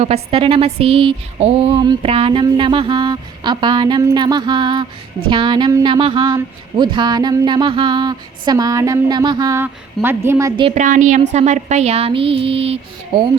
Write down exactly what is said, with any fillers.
ఉపస్తరణమసి. ఓం ప్రాణం నమః, అపానం నమః, ధ్యానం నమః, ఉదానం నమః, సమానం నమః, మధ్య మధ్య ప్రాణియం సమర్పయామి. ఓం